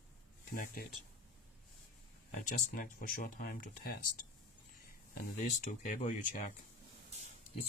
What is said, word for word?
connect it. I just connect for a short time to test. And these two cables you check.